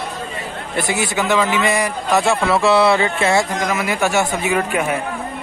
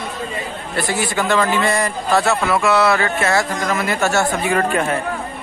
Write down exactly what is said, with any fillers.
जैसे कि सिकंदर मंडी में ताज़ा फलों का रेट क्या है, सिकंदर मंडी में ताज़ा सब्जी का रेट क्या है।